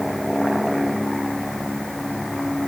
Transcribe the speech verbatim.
(no speech)